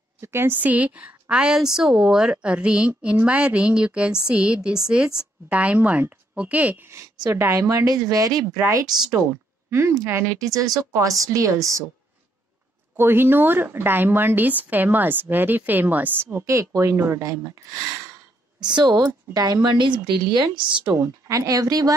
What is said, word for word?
You can see I also wore a ring. In my ring you can see this is diamond. Okay, so diamond is very bright stone hmm? and it is also costly also. Kohinoor diamond is famous, very famous. Okay, Kohinoor diamond. So diamond is brilliant stone and everyone